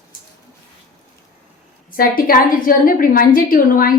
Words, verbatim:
சட்டி காஞ்சிருச்சு. வந்து இப்படி மஞ்சட்டி ஒன்று வாங்கி